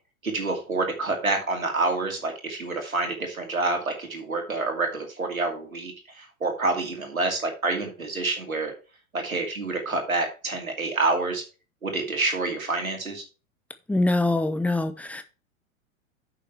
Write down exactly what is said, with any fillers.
Could you afford to cut back on the hours? Like, if you were to find a different job, like, could you work a, a regular forty hour week or probably even less? Like, are you in a position where, like, hey, if you were to cut back ten to eight hours, would it destroy your finances? No, no.